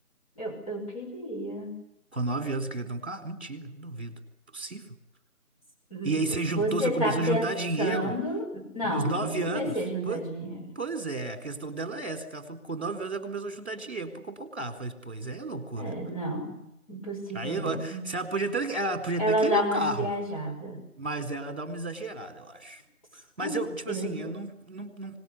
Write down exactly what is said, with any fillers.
Eu, eu queria. Com nove anos queria ter um carro? Mentira, duvido. Possível. E aí você juntou, Você você está começou a juntar dinheiro. pensando. Nos Não, eu nove não pensei anos? em juntar Po- dinheiro. Pois é, a questão dela é essa, que ela falou que com nove anos ela começou a juntar dinheiro pra comprar um carro. Falei, pois é, loucura. É, não, Aí impossível ela, se mesmo. ela podia ter, ela podia até Ela querer dá um umas carro, viajadas. mas ela dá uma exagerada, eu acho. Mas eu, tipo assim, eu Sim, não, não, não